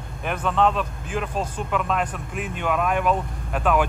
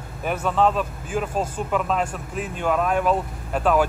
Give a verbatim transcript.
There's another beautiful, super nice and clean new arrival at our